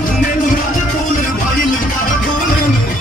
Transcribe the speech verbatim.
(no speech)